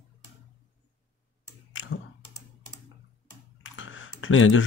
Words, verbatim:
这里也就是